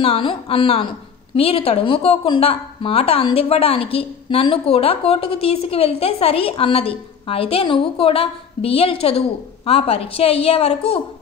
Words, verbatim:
అన్నాను అన్నాను. మీరు తడుముకోకుండా మాట అందివ్వడానికి నన్ను కూడా కోర్టుకు తీసుకువెళ్తే సరి అన్నది. అయితే నువ్వు కూడా బిఎల్ చదువు, ఆ పరీక్ష అయ్యే వరకు